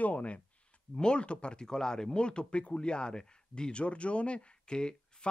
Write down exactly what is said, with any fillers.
molto particolare, molto peculiare di Giorgione, che